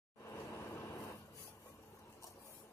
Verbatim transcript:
(no speech)